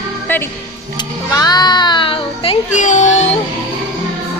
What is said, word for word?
Ready? Wow, thank you.